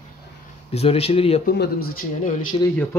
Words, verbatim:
Biz öyle şeyleri yapılmadığımız için yani öyle şeyleri yapamıyoruz.